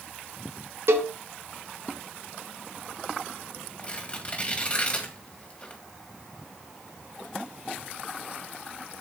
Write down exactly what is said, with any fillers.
(no speech)